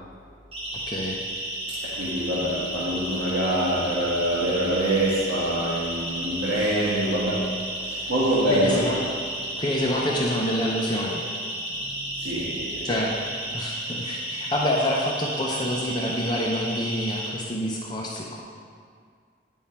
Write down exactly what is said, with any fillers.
Ok. Quindi vabbè, quando uno magari leva la Vespa, i treni, vabbè. Molto bello. Quindi secondo te ci sono delle allusioni? Sì. Cioè, vabbè, sarà fatto apposta così per abituare i bambini a questi discorsi.